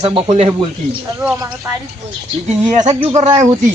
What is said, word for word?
सब बखोले है बोलती अरे हमारा तारीफ बोल लेकिन ये ऐसा क्यों कर रहा है होती